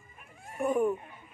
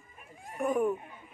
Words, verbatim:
Oh.